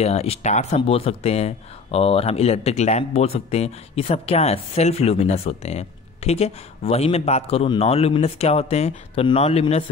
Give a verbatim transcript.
Stars हम बोल सकते हैं, और हम इलेक्ट्रिक लैंप बोल सकते हैं। ये सब क्या है, सेल्फ ल्यूमिनस होते हैं, ठीक है। वही मैं बात करूँ नॉन ल्यूमिनस क्या होते हैं, तो नॉन ल्यूमिनस